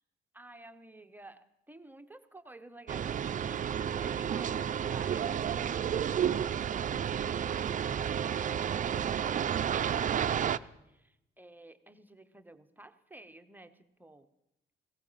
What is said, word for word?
Ai, amiga, tem muitas coisas legais. É, a gente tem que fazer alguns passeios, né? Tipo,